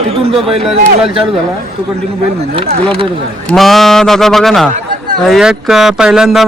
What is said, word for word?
तिथून जो बैल गुलाल चालू झाला तो कंटिन्यू बैल म्हणजे गुलाल. मग दादा बघा ना, एक पहिल्यांदा